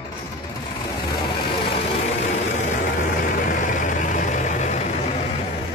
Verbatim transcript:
(no speech)